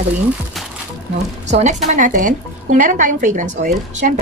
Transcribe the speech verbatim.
gawin. No? So, next naman natin, kung meron tayong fragrance oil, syempre,